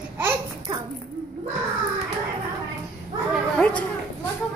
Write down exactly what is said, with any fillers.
It's come. Right. Look over.